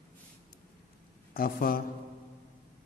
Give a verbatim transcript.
Afa